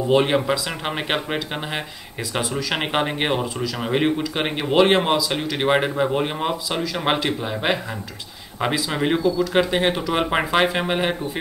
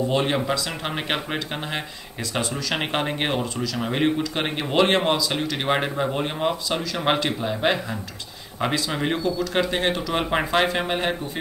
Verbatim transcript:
Volume percent हमने calculate करना है, इसका सोल्यूशन निकालेंगे और सोल्यूशन में वैल्यू पुट करेंगे। Volume of solute divided by volume of solution multiply by hundred. अब इसमें वैल्यू को पुट करते हैं तो twelve point five M L है, टू